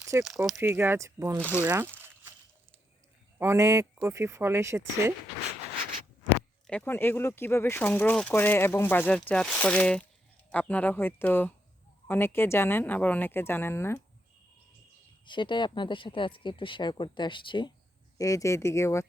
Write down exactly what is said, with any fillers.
হচ্ছে কফি গাছ বন্ধুরা, অনেক কফি ফল এসেছে। এখন এগুলো কিভাবে সংগ্রহ করে এবং বাজারজাত করে আপনারা হয়তো অনেকে জানেন, আবার অনেকে জানেন না। সেটাই আপনাদের সাথে আজকে একটু শেয়ার করতে আসছি। এই যে এদিকে